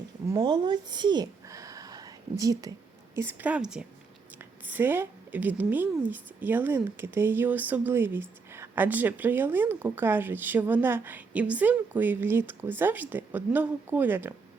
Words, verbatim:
Молодці! Діти, і справді, це відмінність ялинки та її особливість. Адже про ялинку кажуть, що вона і взимку, і влітку завжди одного кольору.